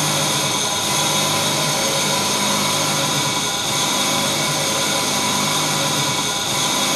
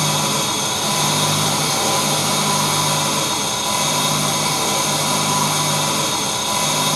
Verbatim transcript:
(no speech)